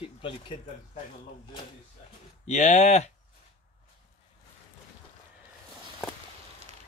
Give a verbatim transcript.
Keep bloody kids down on long journeys. Yeah.